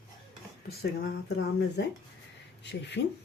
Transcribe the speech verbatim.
بصوا يا جماعه طلع عامله ازاي، شايفين